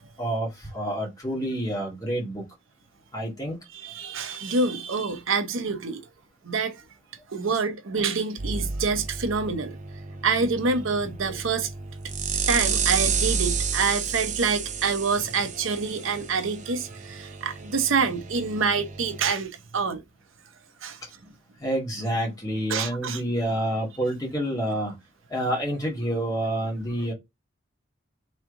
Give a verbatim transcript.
of uh, a truly uh, great book, I think. Dune, oh, absolutely. That world building is just phenomenal. I remember the first time I read it, I felt like I was actually an Arrakis, the sand in my teeth and all. Exactly, and the uh, political uh, uh, intrigue, uh, the